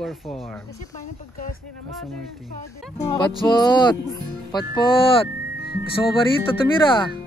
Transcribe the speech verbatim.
Farm. Kasi paano pagkawas na mother, father? Potpot! Potpot! Gusto mo ba rito tumira?